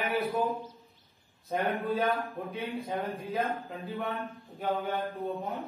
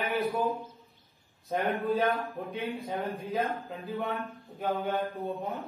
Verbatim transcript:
इसको seven to जा fourteen, seven three जा ट्वेंटी वन, तो क्या हो गया टू अपॉन